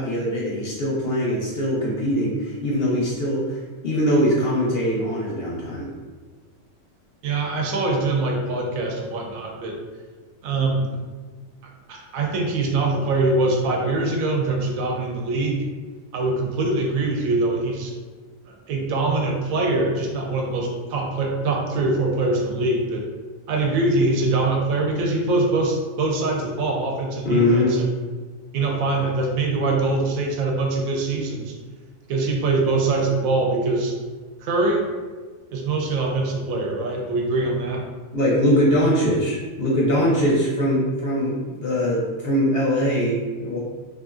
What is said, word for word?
the other day that he's still playing and still competing, even though he's still, even though he's commentating on his downtime. Yeah, I saw he's doing like podcasts and whatnot, but um, I think he's not the player he was five years ago in terms of dominating the league. I would completely agree with you, though. He's a dominant player, just not one of the most top play, top three or four players in the league. But I'd agree with you, he's a dominant player because he plays both both sides of the ball, offense and defense. Mm-hmm. And, you know, find that that's maybe why Golden State's had a bunch of good seasons, because he plays both sides of the ball. Because Curry is mostly an offensive player, right? Do we agree on that? Like Luka Doncic. Luka Doncic from from uh, from L A